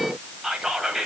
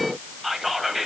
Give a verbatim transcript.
I got a